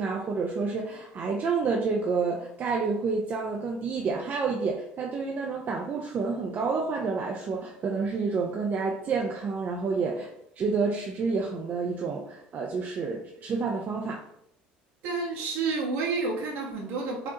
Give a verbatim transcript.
啊，或者说是癌症的这个概率会降得更低一点。还有一点，它对于那种胆固醇很高的患者来说，可能是一种更加健康，然后也值得持之以恒的一种呃，就是吃饭的方法。但是我也有看到很多的报